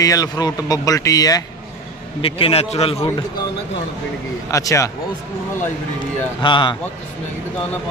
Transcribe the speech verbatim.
Real fruit bubble tea है बिके natural food. अच्छा, हाँ हाँ।